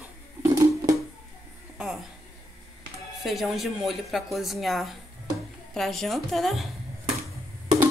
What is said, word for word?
Ó, feijão de molho pra cozinhar pra janta, né?